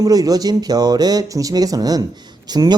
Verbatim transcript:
으로 이루어진 별의 중심에게서는 중력